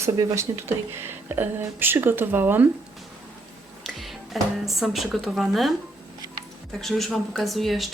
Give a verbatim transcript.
Sobie właśnie tutaj e, przygotowałam. E, są przygotowane. Także już Wam pokazuję jeszcze